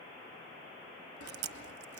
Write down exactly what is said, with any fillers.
(no speech)